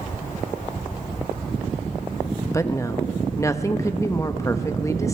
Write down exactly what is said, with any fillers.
But no, nothing could be more perfectly designed.